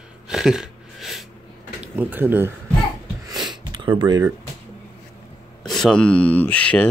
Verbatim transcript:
What kind of carburetor? Some Shen.